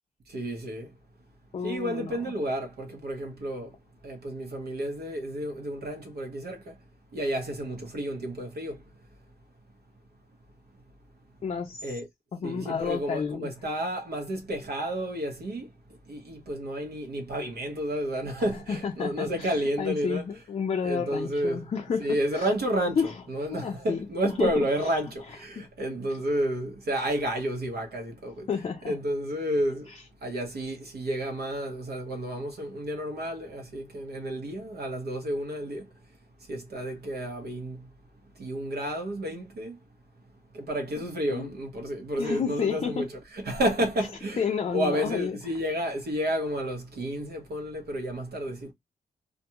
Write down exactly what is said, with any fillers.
Sí, sí. Sí, igual Mm, depende del no. lugar, porque por ejemplo, eh, pues mi familia es, de, es de, de un rancho por aquí cerca y allá se hace mucho frío, un tiempo de frío. Eh, Más sí, ujú, sí, porque algo como, como caliente. está más despejado y así, y, y pues no hay ni, ni pavimento, ¿sabes? O sea, no, no, no se calienta Ay, ni sí, nada. un verdadero Entonces, rancho. sí, es rancho, rancho, no, es- Así. no es pueblo, es rancho. Entonces, o sea, hay gallos y vacas y todo, pues. Entonces, allá sí, sí llega más, o sea, cuando vamos en un día normal, así que en el día, a las doce una del día, sí está de que a veintiún grados, veinte, que para aquí eso es frío, por si, por si no se te hace Sí, mucho. sí, no, O a no. veces sí llega, sí llega como a los quince ponle, pero ya más tardecito.